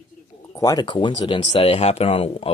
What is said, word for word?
Quite a coincidence that it happened on a